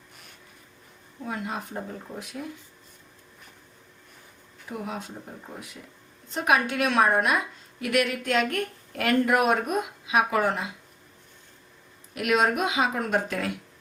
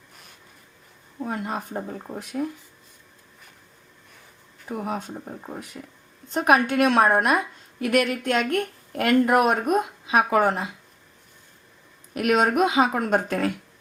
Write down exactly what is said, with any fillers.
one half double crochet, two half double crochet. So continue ಮಾಡೋಣ. ಇದೇ ರೀತಿಯಾಗಿ end rho ವರೆಗೂ ಹಾಕೊಳ್ಳೋಣ. ಇಲ್ಲಿವರೆಗೂ ಹಾಕೊಂಡು ಬರ್ತೇನೆ.